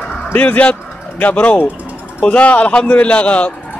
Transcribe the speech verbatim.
Dear Ziad Gabro, Huza Alhamdulillah